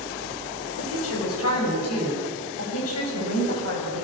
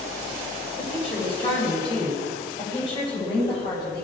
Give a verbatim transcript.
The picture was charming too, a picture to win the heart of the